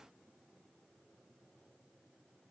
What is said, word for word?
(no speech)